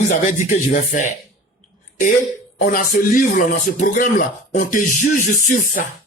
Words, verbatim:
vous avez dit que je vais faire. Et on a ce livre, on a ce programme-là. On te juge sur ça.